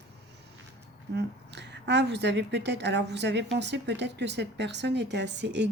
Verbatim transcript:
Ah, vous avez peut-être... Alors, vous avez pensé peut-être que cette personne était assez